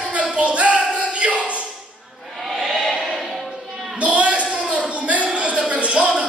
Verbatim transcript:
con el poder de Dios. No es con argumentos de personas.